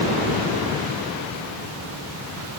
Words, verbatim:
(no speech)